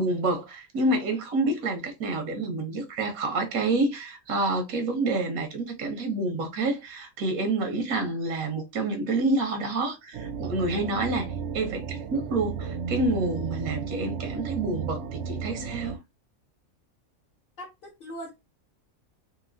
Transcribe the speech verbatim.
buồn bực, nhưng mà em không biết làm cách nào để mà mình dứt ra khỏi cái, ờ, cái vấn đề mà chúng ta cảm thấy buồn bực hết. Thì em nghĩ rằng là một trong những cái lý do đó, mọi người hay nói là em phải cắt đứt luôn cái nguồn mà làm cho em cảm thấy buồn bực, thì chị thấy sao? Cắt đứt luôn.